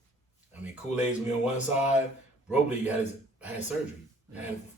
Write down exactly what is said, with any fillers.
I mean, Kool-Aid's me on one side. Robley had his, had surgery, mm-hmm. had